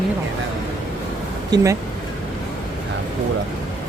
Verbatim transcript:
นี่หรอกินไหมหาปูเหรอ